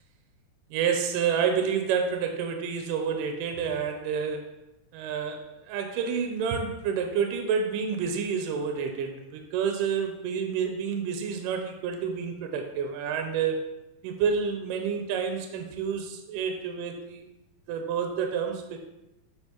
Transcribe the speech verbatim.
Yes, uh, I believe that productivity is overrated, and uh, uh, actually, not productivity, but being busy is overrated, because uh, being, being busy is not equal to being productive, and uh, people many times confuse it with the, both the terms.